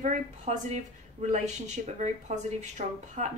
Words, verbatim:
very positive relationship, a very positive, strong partnership.